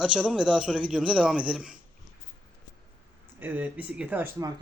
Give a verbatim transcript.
açalım ve daha sonra videomuza devam edelim. Evet, bisikleti açtım arkadaşlar.